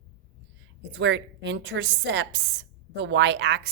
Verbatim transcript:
It's where it intercepts the y-axis.